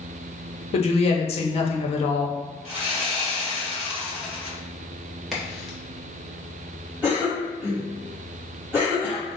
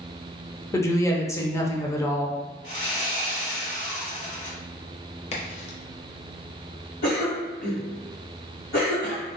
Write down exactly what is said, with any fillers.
But Juliet had seen nothing of it all.